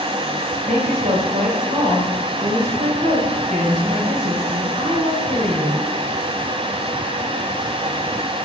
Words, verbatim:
Make yourself quite soft, but with my foot, get into my kisses, and I will carry you.